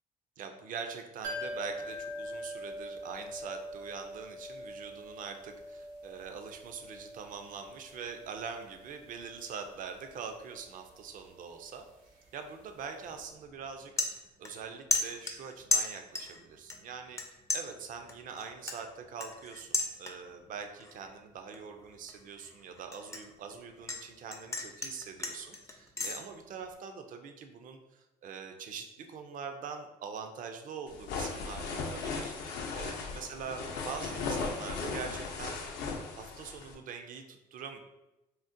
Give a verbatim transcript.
Ya, bu gerçekten de belki de çok uzun süredir aynı saatte uyandığın için vücudunun artık, eee, alışma süreci tamamlanmış ve alarm gibi belirli saatlerde kalkıyorsun hafta sonu da olsa. Ya, burada belki aslında birazcık özellikle şu açıdan yaklaşabilirsin. Yani, evet, sen yine aynı saatte kalkıyorsun. Eee, belki kendini daha yorgun hissediyorsun ya da az uyu az uyuduğun için kendini kötü hissediyorsun. Eee, ama bir taraftan da tabii ki bunun Eee, çeşitli konulardan avantajlı olduğu kısımlar da olabilir. Eee, mesela bazı insanlar gerçekten hafta sonu bu dengeyi tutturamıyor.